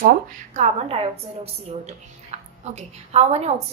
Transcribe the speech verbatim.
form carbon dioxide of C O two. Okay, how many oxygen